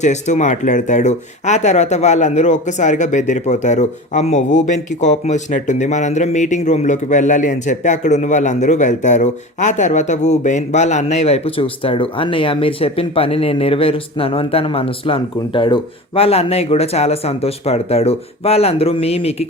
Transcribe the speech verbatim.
చేస్తూ మాట్లాడతాడు. ఆ తర్వాత వాళ్ళందరూ ఒక్కసారిగా బెదిరిపోతారు. అమ్మో ఊబెన్కి కోపం వచ్చినట్టుంది, మనందరం మీటింగ్ రూమ్లోకి వెళ్ళాలి అని చెప్పి అక్కడ ఉన్న వాళ్ళందరూ వెళ్తారు. ఆ తర్వాత ఊబెన్ వాళ్ళ అన్నయ్య వైపు చూస్తాడు. అన్నయ్య మీరు చెప్పిన పని నేను నెరవేరుస్తున్నాను అని తన మనసులో అనుకుంటాడు. వాళ్ళ అన్నయ్య కూడా చాలా సంతోషపడతాడు. వాళ్ళందరూ మీమీకి